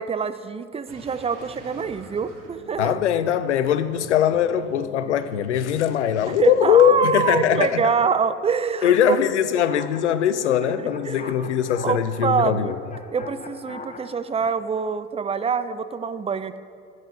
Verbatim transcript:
pelas dicas e já já eu tô chegando aí, viu? Tá bem, tá bem. Vou lhe buscar lá no aeroporto com a plaquinha. Bem-vinda, Mayna. Ah, legal. Eu já fiz isso uma vez, fiz uma vez só, né? Pra não dizer que não fiz essa cena Opa, de filme de Robin Hood. Eu preciso ir porque já já eu vou trabalhar, eu vou tomar um banho aqui.